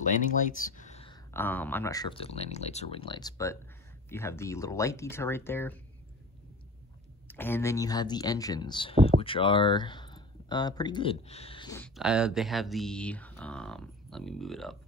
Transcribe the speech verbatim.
landing lights. Um, I'm not sure if they're landing lights or wing lights, but you have the little light detail right there. And then you have the engines, which are uh, pretty good. Uh, they have the, um, let me move it up.